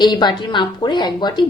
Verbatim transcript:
এই বাটির মাপ করে এক বাটি